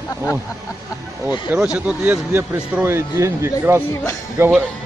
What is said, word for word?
Вот. Вот. Короче, тут есть где пристроить деньги. Как раз